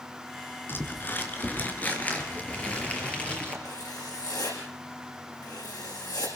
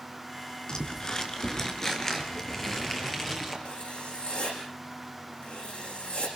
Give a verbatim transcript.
(no speech)